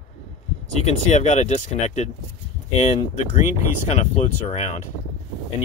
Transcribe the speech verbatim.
So you can see I've got it disconnected, and the green piece kind of floats around.